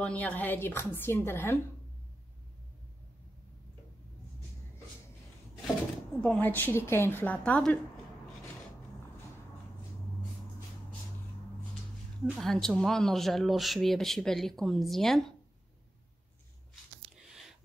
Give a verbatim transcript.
بونيير هادي بخمسين درهم. بون هادشي اللي كاين في لاطابل. هانتوما نرجع اللور شويه باش يبان لكم مزيان.